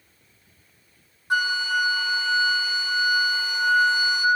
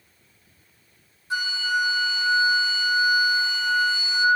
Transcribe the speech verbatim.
(no speech)